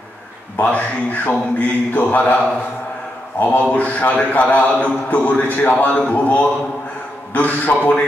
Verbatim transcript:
বাঁশি সঙ্গীত হারা অমাবস্যার কারা লুপ্ত করেছে আমার ভুবন। দুঃস্বপনে